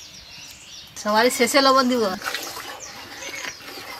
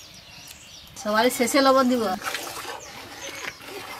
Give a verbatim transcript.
সবাই শেষে লবণ দিব।